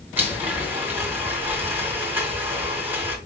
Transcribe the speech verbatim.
(no speech)